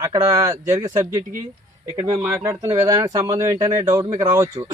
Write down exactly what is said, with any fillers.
అక్కడ జరిగే సబ్జెక్ట్కి ఇక్కడ మేము మాట్లాడుతున్న విధానానికి సంబంధం ఏంటనే డౌట్ మీకు రావచ్చు.